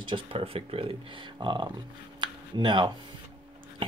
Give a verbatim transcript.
just perfect, really. Um, now,